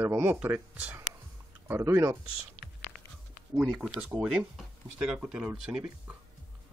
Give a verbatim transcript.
servomootorit, Arduinot, uunikutes koodi, mis tegelikult ei ole üldse nii pikk.